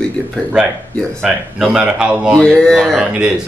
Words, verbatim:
we get paid. Right. Yes. Right. No matter how long, yeah. how long it is.